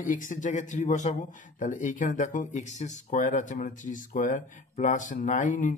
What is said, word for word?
x এর জায়গায় three বসাবো, তাহলে এইখানে দেখো এক্স এর স্কোয়ার আছে মানে থ্রি স্কোয়ার প্লাস নাইন